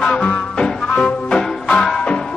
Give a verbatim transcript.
(no speech)